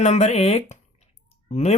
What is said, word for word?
number एक,